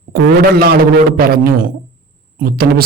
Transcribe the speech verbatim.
കൂടെയുള്ള ആളുകളോട് പറഞ്ഞു, മുത്തനബി